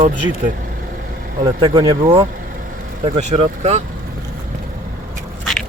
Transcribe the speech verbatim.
odżyty, ale tego nie było, tego środka.